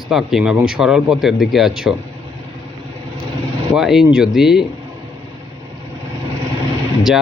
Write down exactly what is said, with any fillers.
মুস্তাকিম এবং সরল পথের দিকে আছো। ওয়া ইন যদি